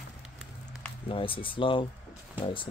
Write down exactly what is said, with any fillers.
Nice and slow, nice and